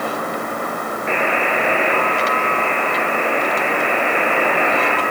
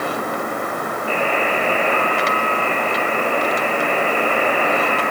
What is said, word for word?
(no speech)